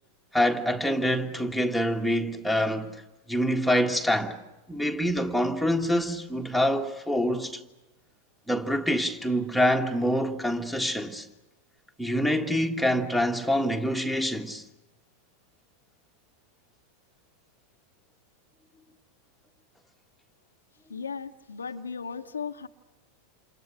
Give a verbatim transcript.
had attended together with a unified stand. Maybe the conferences would have forced the British to grant more concessions. Unity can transform negotiations. Yes, but we also